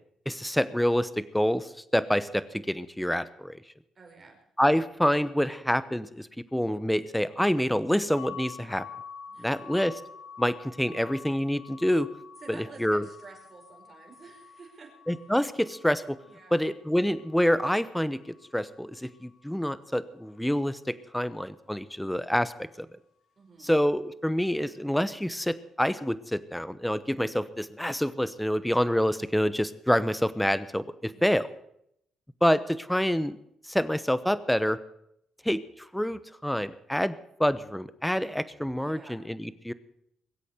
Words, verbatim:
is to set realistic goals step by step to getting to your aspiration. Oh, yeah. I find what happens is people may say, "I made a list on what needs to happen." That list might contain everything you need to do, So but that if list gets you're stressful sometimes. it does get stressful, Yeah. but it when it where I find it gets stressful is if you do not set realistic timelines on each of the aspects of it. Mhm. So, for me, is unless you sit I would sit down, and I would give myself this massive list, and it would be unrealistic, and it would just drive myself mad until it failed. But to try and set myself up better, take true time, add fudge room, add extra margin Yeah. in each year